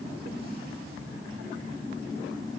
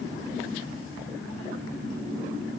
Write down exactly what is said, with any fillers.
(no speech)